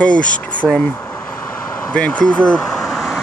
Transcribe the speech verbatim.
coast from Vancouver